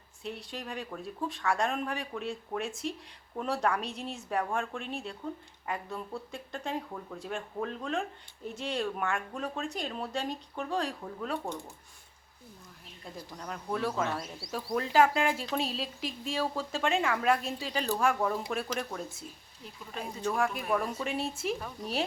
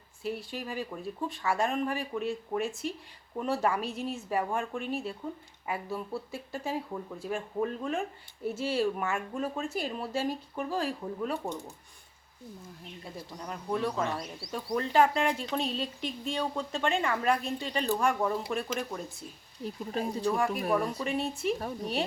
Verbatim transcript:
সেই সেইভাবে করেছি, খুব সাধারণভাবে করে করেছি, কোনো দামি জিনিস ব্যবহার করিনি। দেখুন একদম প্রত্যেকটাতে আমি হোল করেছি। এবার হোলগুলোর এই যে মার্কগুলো করেছি এর মধ্যে আমি কি করব, ওই হোলগুলো করব। দেখুন আমার হোলও করা হয়ে গেছে। তো হোলটা আপনারা যে কোনো ইলেকট্রিক দিয়েও করতে পারেন, আমরা কিন্তু এটা লোহা গরম করে করে করেছি। এই পুরোটা কিন্তু লোহাকে গরম করে নিয়েছি, নিয়ে